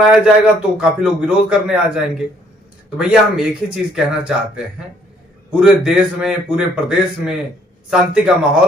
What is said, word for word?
बनाया जाएगा तो काफी लोग विरोध करने आ जाएंगे। तो भैया हम एक ही चीज कहना चाहते हैं, पूरे देश में, पूरे प्रदेश में शांति का माहौल